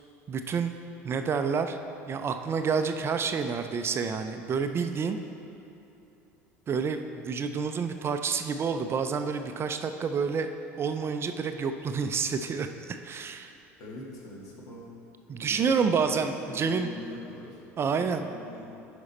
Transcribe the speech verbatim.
bütün ne derler ya, aklına gelecek her şey neredeyse yani. Böyle bildiğin böyle vücudumuzun bir parçası gibi oldu. Bazen böyle birkaç dakika böyle olmayınca direkt yokluğunu hissediyor. Evet, evet. Düşünüyorum bazen Cem'in, aynen.